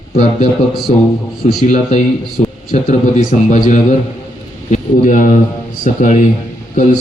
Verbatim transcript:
प्राध्यापक सौ सुशीलाताई छत्रपती संभाजीनगर उद्या सकाळी कल